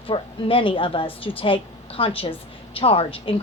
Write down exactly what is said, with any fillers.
for many of us to take conscious charge in